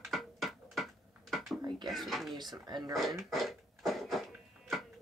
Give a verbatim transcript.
I guess we can use some Enderman.